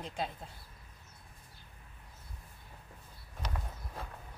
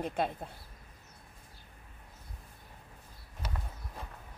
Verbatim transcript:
ไก่จ้ะ